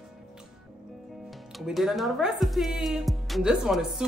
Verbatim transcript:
We did another recipe. And this one is super